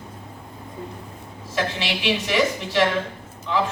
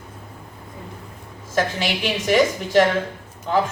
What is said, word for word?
Section eighteen says which are options